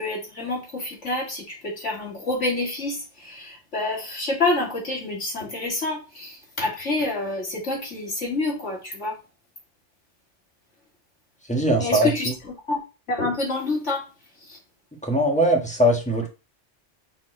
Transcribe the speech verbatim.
peut être vraiment profitable, si tu peux te faire un gros bénéfice, bah, je sais pas, d'un côté je me dis c'est intéressant. Après, euh, c'est toi qui sais le mieux, quoi, tu vois. J'ai dit, hein, Mais ça est-ce que reste tu une... sais faire un peu dans le doute, hein? Comment? Ouais, parce que ça reste une voie